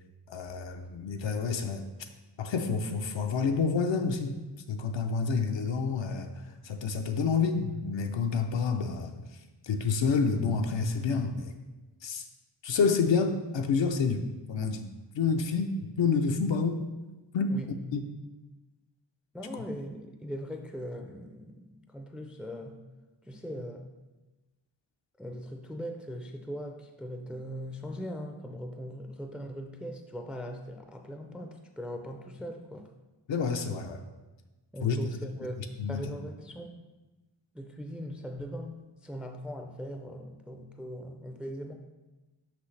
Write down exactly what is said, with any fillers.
Euh, mais t'as- ouais, ça... Après, il faut, faut, faut avoir les bons voisins aussi. Parce que quand un voisin il est dedans, euh, ça te, ça te donne envie. Mais quand t'as pas, bah, t'es tout seul. Bon, après, c'est bien. Mais c- tout seul, c'est bien. À plusieurs, c'est mieux. Comme on dit. Plus on est de filles, plus on est de fous, pardon, plus on Oui. est. Non, Tu non, comprends? il, il est vrai que, euh, qu'en plus, euh, tu sais, euh, euh, des trucs tout bêtes euh, chez toi qui peuvent être euh, changés, hein, comme repeindre, repeindre une pièce. Tu vas pas la- appeler un peintre, tu peux la repeindre tout seul, quoi. C'est vrai, c'est vrai, ouais. On Faut peut juste aussi euh, acheter une la matin. rénovation de cuisine, de salle de bain. Si on apprend à le faire, euh, on peut, on peut, euh, on peut aisément.